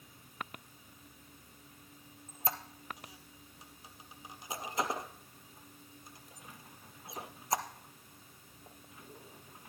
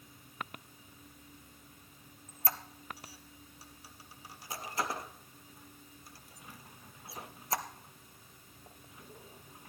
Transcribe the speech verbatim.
(no speech)